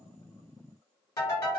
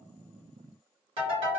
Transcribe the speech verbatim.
(no speech)